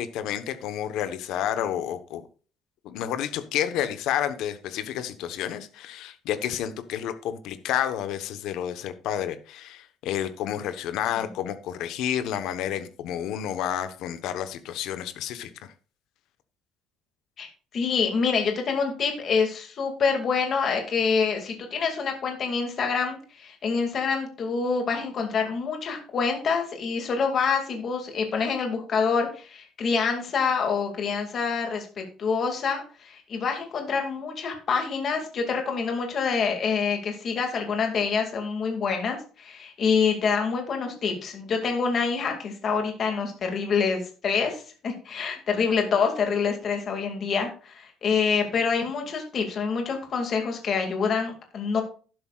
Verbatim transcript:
Directamente cómo realizar o o o mejor dicho, qué realizar ante específicas situaciones, ya que siento que es lo complicado a veces de lo de ser padre, el cómo reaccionar, cómo corregir, la manera en cómo uno va a afrontar la situación específica. Sí, mira, yo te tengo un tip, es súper bueno, eh, que si tú tienes una cuenta en Instagram, en Instagram tú vas a encontrar muchas cuentas y solo vas y bus y pones en el buscador crianza o crianza respetuosa y vas a encontrar muchas páginas. Yo te recomiendo mucho de, eh, que sigas algunas de ellas, son muy buenas y te dan muy buenos tips. Yo tengo una hija que está ahorita en los terribles tres, terrible dos, terribles tres hoy en día. Eh, pero hay muchos tips, hay muchos consejos que ayudan. No